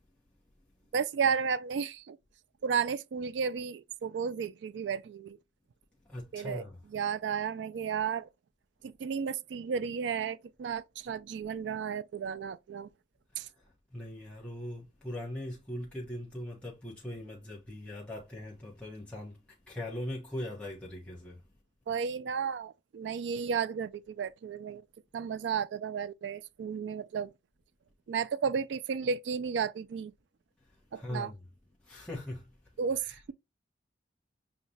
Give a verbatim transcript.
बस यार मैं अपने पुराने स्कूल के अभी फोटोज देख रही थी बैठी हुई। फिर अच्छा। याद आया मैं कि यार कितनी मस्ती करी है, कितना अच्छा जीवन रहा है पुराना अपना। नहीं यार, वो पुराने स्कूल के दिन तो मतलब पूछो ही मत। जब भी याद आते हैं तो तब इंसान ख्यालों में खो जाता है एक तरीके से। वही ना, मैं यही याद कर रही थी बैठे हुए मैं, कितना मजा आता था पहले स्कूल में। मतलब मैं तो कभी टिफिन लेके ही नहीं जाती थी अपना। हाँ। दोस्त